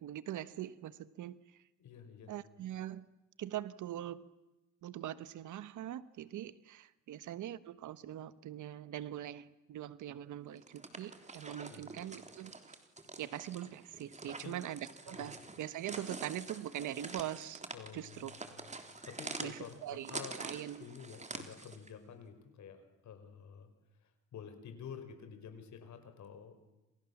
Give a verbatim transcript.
Begitu nggak sih maksudnya? Iya iya sih. Eee, kita betul butuh banget istirahat, jadi biasanya kalau sudah waktunya dan boleh di waktu yang memang boleh cuti yang memungkinkan gitu, ya pasti bos kasih sih, cuman ada apa, biasanya tuntutannya tuh bukan dari bos Oh, justru, tapi biasanya contoh dari misal klien. ini ya, ada kebijakan gitu kayak, eee, boleh tidur gitu di jam istirahat atau